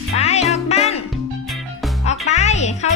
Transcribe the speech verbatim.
ไปออกบ้านออกไปเข้า